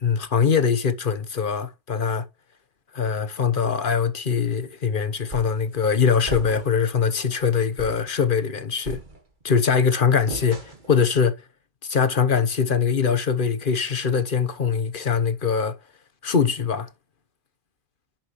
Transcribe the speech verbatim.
嗯行业的一些准则，把它呃放到 I O T 里面去，放到那个医疗设备或者是放到汽车的一个设备里面去，就是加一个传感器，或者是加传感器在那个医疗设备里，可以实时的监控一下那个数据吧。